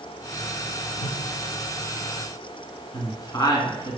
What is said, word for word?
And five.